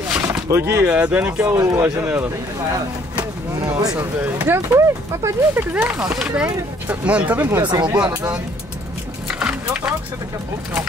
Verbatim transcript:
Ô Gui, a Dani quer o, a janela. Nossa, velho. Já fui, mas pode ir se quiser, nossa, tudo bem. Mano, tá vendo como você tá roubando, Dani? Eu toco você daqui a pouco, não.